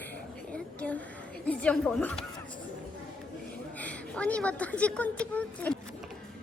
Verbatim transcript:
이지연 번호. 언니 뭐 다시 콘티 볼지.